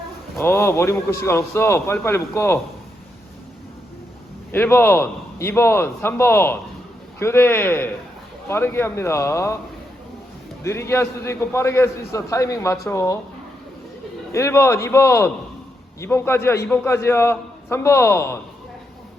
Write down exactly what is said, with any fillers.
어, 머리 묶을 시간 없어. 빨리빨리 묶어. 일 번, 이 번, 삼 번 교대. 빠르게 합니다. 느리게 할 수도 있고 빠르게 할 수 있어. 타이밍 맞춰. 일 번, 이 번, 이 번까지야, 이 번까지야. 삼 번